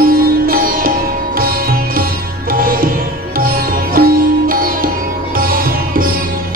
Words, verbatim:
(no speech)